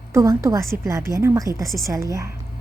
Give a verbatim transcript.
Tuwang-tuwa si Flavia nang makita si Celia.